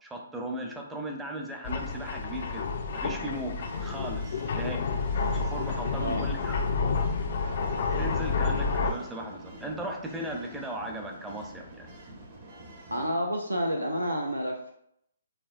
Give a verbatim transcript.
شط رومل. شط رومل ده عامل زي حمام سباحه كبير كده، مفيش فيه موج خالص نهائي، صخور محطه من كل حاجه، تنزل كانك في حمام سباحه بالظبط. انت رحت فين قبل كده وعجبك كمصيف يعني؟ انا بص انا للامانه انا